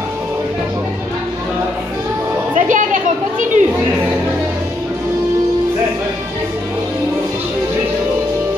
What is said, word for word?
C'est bien, Véro, continue.